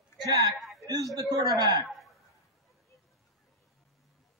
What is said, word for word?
Jack is the quarterback.